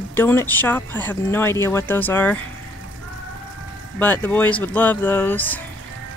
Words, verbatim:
donut shop. I have no idea what those are, but the boys would love those.